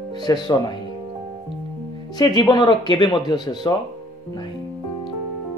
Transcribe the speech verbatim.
ଶେଷ ନାହିଁ, ସେ ଜୀବନର କେବେ ମଧ୍ୟ ଶେଷ ନାହିଁ।